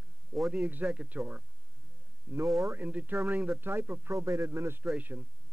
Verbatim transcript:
or the executor, nor in determining the type of probate administration